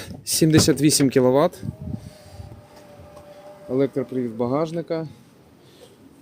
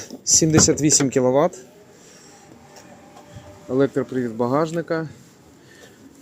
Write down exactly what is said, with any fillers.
сімдесят вісім кіловат. Електропривід багажника.